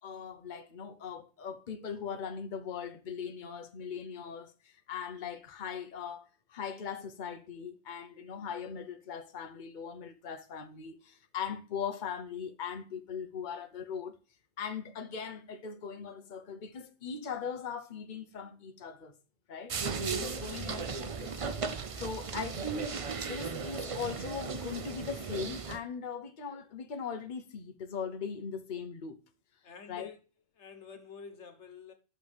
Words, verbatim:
uh, like you know uh, uh, people who are running the world, billionaires, millionaires, and like high uh, high class society, and you know higher middle class family, lower middle class family, and poor family, and people who are on the road. And again it is going on the circle because each others are feeding from each others, right? It is going in a circle. So I think this is also going to be the same, and uh, we can all we can already see it is already in the same loop, And right? uh, and one more example.